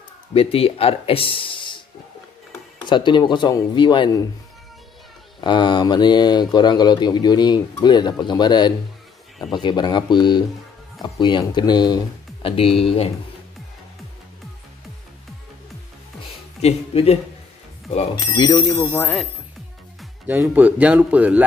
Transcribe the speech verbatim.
Bateri R S satu lima kosong V satu. Ah, maknanya korang kalau tengok video ni boleh dapat gambaran nak pakai barang apa, apa yang kena ada kan. Okay, itu je. Kalau video ni bermanfaat, jangan lupa jangan lupa like